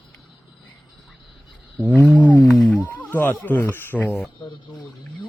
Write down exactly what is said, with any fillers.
Ууу, та ти що?